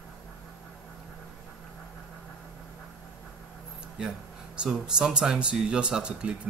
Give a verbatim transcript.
Yeah, so sometimes you just have to click